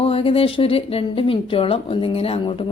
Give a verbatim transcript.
ഏകദേശം ഒരു രണ്ട് മിനിറ്റോളം ഒന്നിങ്ങനെ അങ്ങോട്ടും